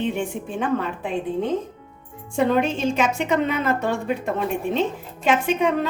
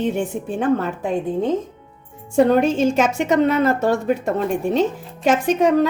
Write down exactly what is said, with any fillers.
ಈ ರೆಸಿಪಿನ ಮಾಡ್ತಾ ಇದ್ದೀನಿ. ಸೊ ನೋಡಿ, ಇಲ್ಲಿ ಕ್ಯಾಪ್ಸಿಕಮ್ನ ನಾನು ತೊಳೆದ್ಬಿಟ್ಟು ತೊಗೊಂಡಿದ್ದೀನಿ. ಕ್ಯಾಪ್ಸಿಕಮ್ನ